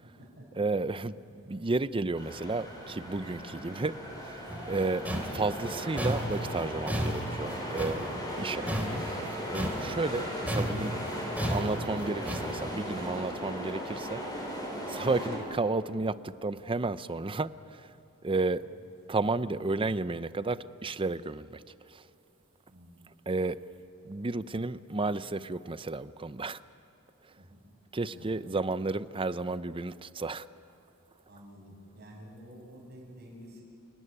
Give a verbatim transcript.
Eee, yeri geliyor mesela ki bugünkü gibi, eee, fazlasıyla vakit harcamam gerekiyor, eee, işe. Eee, şöyle, mesela bugün anlatmam gerekirse, mesela bir günümü anlatmam gerekirse, sabah gidip kahvaltımı yaptıktan hemen sonra, eee, tamamıyla öğlen yemeğine kadar işlere gömülmek. Eee, bir rutinim maalesef yok mesela bu konuda. Keşke zamanlarım her zaman birbirini tutsa. Anladım. Yani o o den dengesi